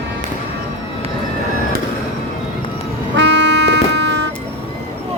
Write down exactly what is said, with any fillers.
(no speech)